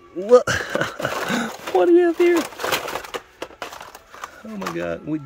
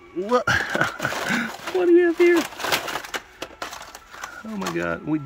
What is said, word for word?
What? What do you have here? Oh my God. We